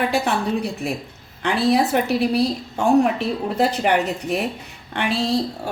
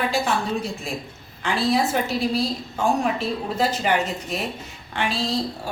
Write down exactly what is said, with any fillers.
वाट्या तांदूळ घेतले आणि याच वाटीने मी पाऊण वाटी उडदाची डाळ घेतली आहे आणि